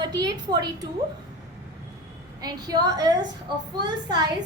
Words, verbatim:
thirty-eight forty-two, and here is a full size